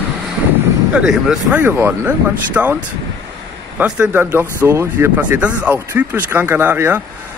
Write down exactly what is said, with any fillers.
Ja, der Himmel ist frei geworden, ne? Man staunt, was denn dann doch so hier passiert. Das ist auch typisch Gran Canaria.